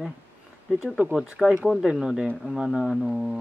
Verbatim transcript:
ね。でちょっとこう使い込んでるので、まあ、あの